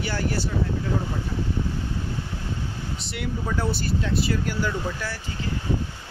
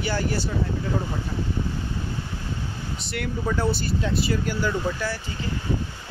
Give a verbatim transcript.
ये आइए इसका ढाई मीटर का दुपट्टा, सेम दुपट्टा उसी टेक्सचर के अंदर दुपट्टा है, ठीक है।